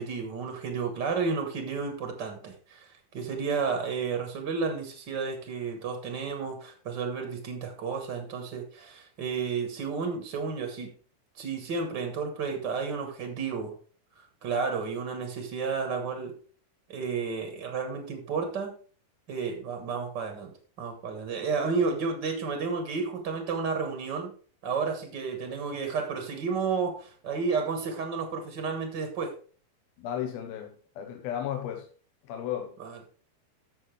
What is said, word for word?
objetivo, un objetivo claro y un objetivo importante, que sería eh, resolver las necesidades que todos tenemos, resolver distintas cosas. Entonces, eh, según, según yo, si, si siempre en todos los proyectos hay un objetivo claro y una necesidad a la cual eh, realmente importa, eh, va- vamos para adelante, vamos para adelante. Eh, amigo, yo de hecho me tengo que ir justamente a una reunión ahora, así que te tengo que dejar, pero seguimos ahí aconsejándonos profesionalmente después. Dale, Vicente. Quedamos después. Hasta luego. Vale.